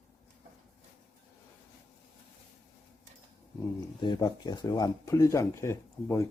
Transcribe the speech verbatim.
음, 네 바퀴에서 안 풀리지 않게 한번